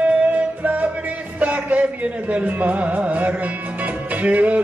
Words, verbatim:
La brisa que viene del mar.